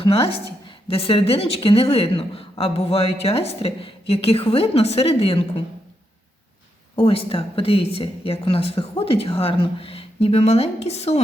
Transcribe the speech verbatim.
пухнасті, де серединочки не видно, а бувають айстри, в яких видно серединку. Ось так, подивіться, як у нас виходить гарно, ніби маленькі сонечки.